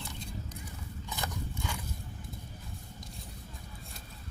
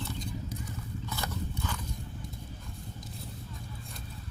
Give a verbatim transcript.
(no speech)